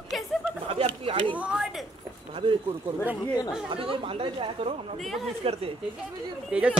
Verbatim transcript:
कैसे पता? अभी आपकी गाड़ी भाभी रुको रुको मैडम रुकिए ना, अभी कोई बांधा भी आया करो, हम लोग मिस करते हैं। तेजस